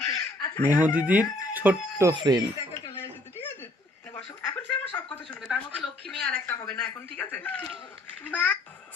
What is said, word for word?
স্নেহ দিদির ছোট্ট ফ্রেন্ড।